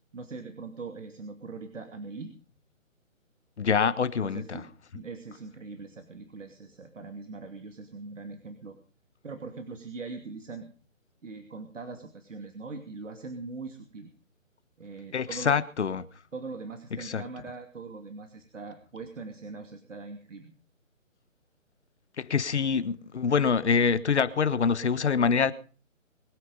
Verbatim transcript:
No sé, de pronto eh, se me ocurre ahorita Amélie. Ya, ¡ay, qué Entonces, bonita! es, es increíble esa película, es, es, para mí es maravillosa, es un gran ejemplo. Pero, por ejemplo, C G I utilizan eh, contadas ocasiones, ¿no? Y, y lo hacen muy sutil. Eh, todo, lo, Exacto, todo lo demás está en exacto. cámara, todo lo demás está puesto en escena, o sea, está increíble. Es que sí, bueno, eh, estoy de acuerdo, cuando se usa de manera